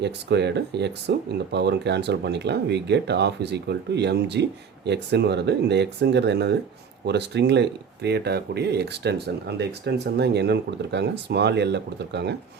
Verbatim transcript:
X squared எக்ஸும் இந்த பவரும் கேன்சல் பண்ணிக்கலாம். We get of is equal to MG எக்ஸ்ன்னு வருது. இந்த எக்ஸுங்கிறது என்னது, ஒரு ஸ்ட்ரிங்கில் க்ரியேட் ஆகக்கூடிய எக்ஸ்டென்ஷன். அந்த எக்ஸ்டென்ஷன் தான் இங்கே என்னென்னு கொடுத்துருக்காங்க, ஸ்மால் எல்ல கொடுத்துருக்காங்க.